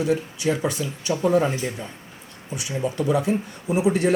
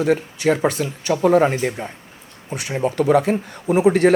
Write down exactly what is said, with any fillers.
chairperson চপলা রানী দেব রায় অনুষ্ঠানে বক্তব্য রাখেন ঊনকোটি জেলা